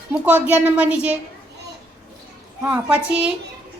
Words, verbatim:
મૂકો અગિયાર નંબરની છે. હા પછી